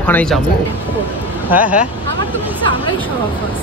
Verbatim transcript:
ওখানেই যাবো। হ্যাঁ হ্যাঁ, আমার তো বলছে আমরাই সব